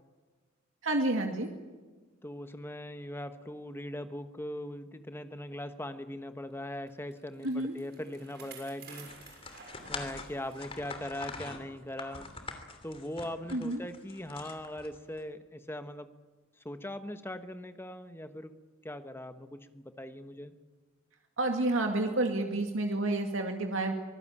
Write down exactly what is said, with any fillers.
हाँ जी, हाँ जी। तो उसमें you have to read a book, इतना-इतना glass पानी पीना पड़ता है, एक्सरसाइज करनी हुँ, हुँ। पड़ती है, फिर लिखना पड़ता है कि अ, कि आपने क्या करा, क्या नहीं करा। तो वो आपने हुँ, सोचा हुँ। कि हाँ, अगर इससे इससे मतलब सोचा आपने स्टार्ट करने का या फिर क्या करा आपने? कुछ बताइए मुझे? और जी हाँ, बिल्कुल ये बीच में जो है ये सेवेंटी फ़ाइव